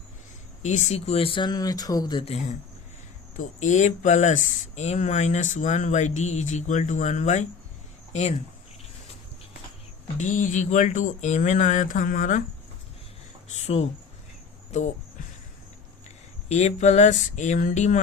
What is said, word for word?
इस इक्वेशन में ठोक देते हैं तो a plus M minus one by D is equal to one by N. D is equal to M N आया था हमारा। सो तो a प्लस एम डी